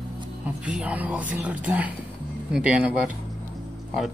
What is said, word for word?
अभी अनबॉक्सिंग करते हैं कंटेनर पर।